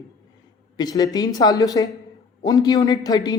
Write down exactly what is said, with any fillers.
पिछले तीन सालों से उनकी यूनिट थर्टीन